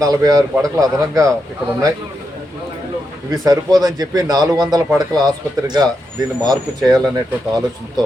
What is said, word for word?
నలభై ఆరు పడకలు అదనంగా ఇక్కడ ఉన్నాయి. ఇవి సరిపోదని చెప్పి నాలుగు వందల పడకల ఆసుపత్రిగా దీన్ని మార్పు చేయాలనేటువంటి ఆలోచనతో